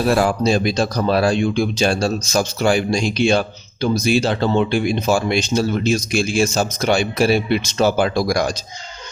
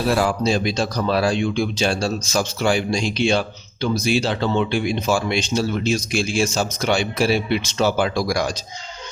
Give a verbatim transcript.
अगर आपने अभी तक हमारा यूट्यूब चैनल सब्सक्राइब नहीं किया तो मज़ीद ऑटोमोटिव इंफॉर्मेशनल वीडियोस के लिए सब्सक्राइब करें पिट स्टॉप ऑटो गराज।